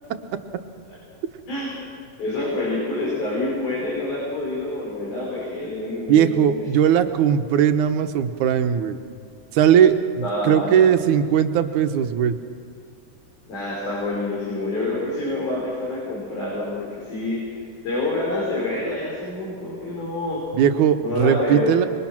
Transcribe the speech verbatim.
Esa película está bien buena y no la he podido volver a ver nunca. Viejo, yo la compré en Amazon Prime, güey. Sale, creo que Ah, cincuenta pesos, güey. nada, está buenísimo. Yo creo que sí me voy a dejar a comprarla porque sí, tengo ganas de verla. Ya hace un montón que no, Viejo, no la repítela, veo.